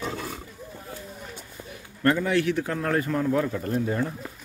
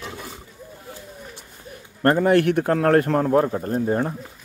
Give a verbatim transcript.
मैं कहना इसी दुकान वाले समान बाहर कट लेंदे है ना।